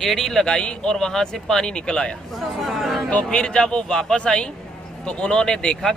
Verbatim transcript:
एड़ी लगाई और वहाँ से पानी निकल आया। तो फिर जब वो वापस आई तो उन्होंने देखा